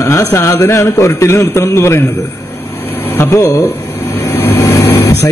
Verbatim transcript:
ആ സാധനമാണ് കോർട്ടിൽ നിർത്തണം എന്ന് പറയുന്നത്. അപ്പോ